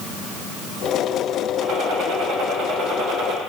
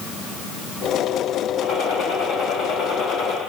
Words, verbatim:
(no speech)